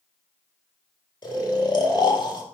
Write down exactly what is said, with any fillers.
(no speech)